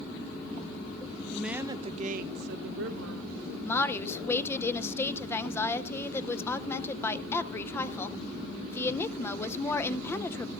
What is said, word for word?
The man at the gates of the river. Marius waited in a state of anxiety that was augmented by every trifle. The enigma was more impenetrable